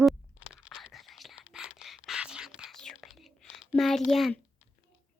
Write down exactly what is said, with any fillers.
Arkadaşlar ben Meryem'den şüpheliyim. Meryem.